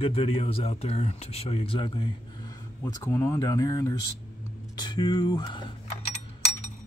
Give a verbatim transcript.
Good videos out there to show you exactly what's going on down here. And there's two